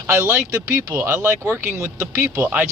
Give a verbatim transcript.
I like the people. I like working with the people. I